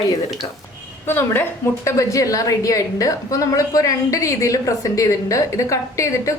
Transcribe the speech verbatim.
ചെയ്തെടുക്കാം. ഇപ്പോൾ നമ്മുടെ മുട്ട ബജ്ജി എല്ലാം റെഡി ആയിട്ടുണ്ട്. അപ്പോൾ നമ്മളിപ്പോൾ രണ്ട് രീതിയിൽ പ്രസൻറ്റ് ചെയ്തിട്ടുണ്ട്. ഇത് കട്ട് ചെയ്തിട്ട്